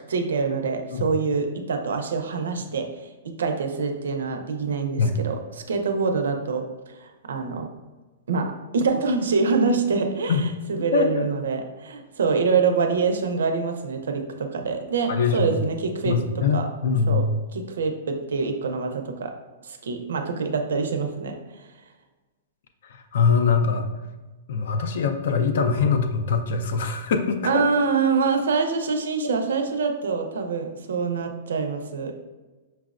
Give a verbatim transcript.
くっついてるので、そういう板と足を離して一回転するっていうのはできないんですけど、スケートボードだとあのまあ板と足離して滑れるので、そういろいろバリエーションがありますね、トリックとかで。で、そうですね、キックフリップとか、そうキックフリップっていう一個の技とか好き、まあ得意だったりしますね。あのなんか私やったら板の変なところに立っちゃいそう。ああ、まあ最初初心者、最初だと多分そうなっちゃいます。